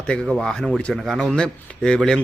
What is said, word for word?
ത്തേക്കൊക്കെ വാഹനം ഓടിച്ചു വരണം. കാരണം ഒന്ന് വെളിയം